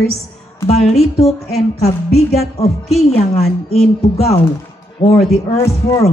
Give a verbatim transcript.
Balitok and Kabigat of Kiyangan in Pugao, or the Earth World.